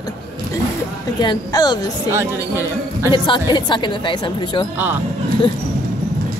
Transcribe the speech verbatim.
Again. I love this scene. I didn't hit him. I hit Tuck, it hit Tuck in the face, I'm pretty sure. Ah.